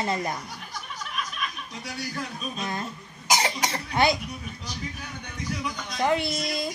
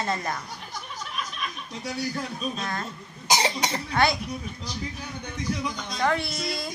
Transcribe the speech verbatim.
na lang. Madali ka naman. Ha? Ay. Sorry.